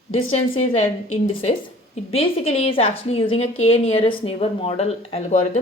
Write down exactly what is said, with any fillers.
distances and indices. It basically is actually using a k nearest neighbor model algorithm